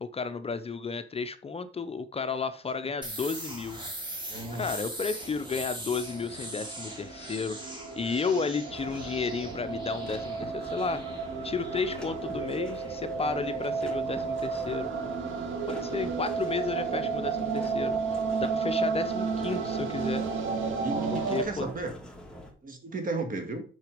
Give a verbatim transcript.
o cara no Brasil ganha três conto, o cara lá fora ganha doze mil. Cara, eu prefiro ganhar doze mil sem décimo terceiro e eu ali tiro um dinheirinho pra me dar um décimo terceiro, sei lá, tiro três conto do mês, separo ali pra ser meu décimo terceiro. Pode ser, em quatro meses eu já fecho meu décimo terceiro. Dá pra fechar décimo quinto se eu quiser. E, e quer saber? Desculpa interromper, viu?